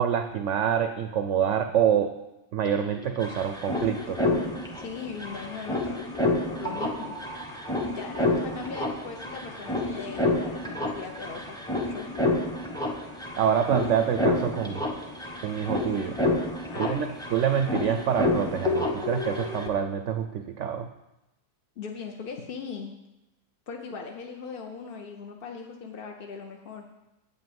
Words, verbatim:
o lastimar, incomodar o mayormente causar un conflicto. Sí, imagínate. Ya, o sea, cambia después la persona que llega a la familia, pero ahora planteate el caso con un hijo tuyo. ¿Tú le, tú le mentirías para protegerlo? ¿Tú crees que eso está moralmente justificado? yo pienso que sí, porque igual es el hijo de uno y uno para el hijo siempre va a querer lo mejor.